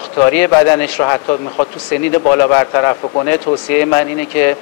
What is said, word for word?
ساختاری بدنش رو حتی میخواد تو سنین بالا برطرف کنه، توصیه من اینه که